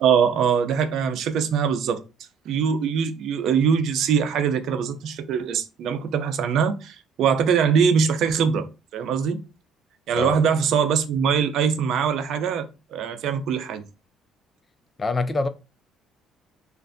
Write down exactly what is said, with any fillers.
اه اه دي حاجه انا مش فاكر اسمها بالظبط، يو يو يو, يو جي سي حاجه زي كده بالظبط، مش فاكر الاسم ده، ممكن تبحث عنها. واعتقد يعني دي مش محتاجه خبره، فاهم قصدي؟ يعني لو الواحد اه. بيعرف يصور بس موبايل ايفون معاه ولا حاجه، يعني يعمل كل حاجه. لا انا اكيد